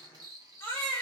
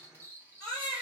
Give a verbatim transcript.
(no speech)